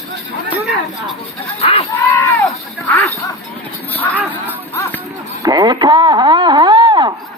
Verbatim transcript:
देखा है, है।